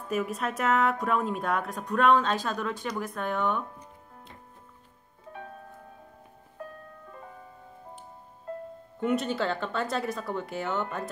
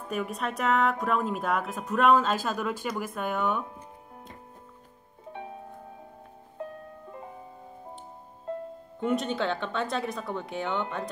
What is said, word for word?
때 여기 살짝 브라운입니다. 그래서 브라운 아이섀도우를 칠해보겠어요. 공주니까 약간 반짝이를 섞어볼게요. 반짝